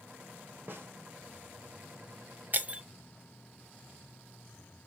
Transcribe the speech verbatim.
(no speech)